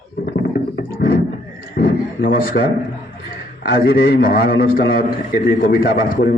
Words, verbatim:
নমস্কাৰ। আজিৰ এই মহান অনুষ্ঠানত এটি কবিতা পাঠ কৰিম